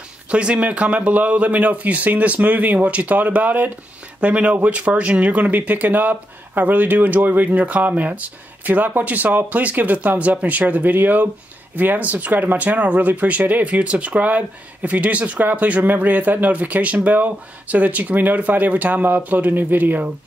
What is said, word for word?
Please leave me a comment below. Let me know if you've seen this movie and what you thought about it. Let me know which version you're going to be picking up. I really do enjoy reading your comments. If you like what you saw, please give it a thumbs up and share the video. If you haven't subscribed to my channel, I really appreciate it if you'd subscribe. If you do subscribe, please remember to hit that notification bell so that you can be notified every time I upload a new video.